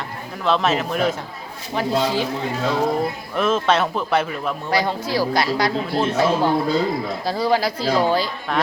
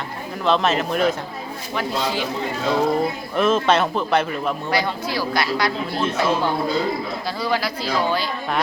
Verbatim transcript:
มันว่าใหม่ละมือเลยจ้ะวันที่สิบโอ้เออไปของเพื่อไปหรือว่ามือไปของเที่ยวกันบ้านมุมมุมเขาบอกก็คือวันละสี่ร้อย